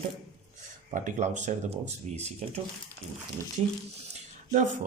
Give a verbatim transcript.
particle outside the box V is equal to infinity. Therefore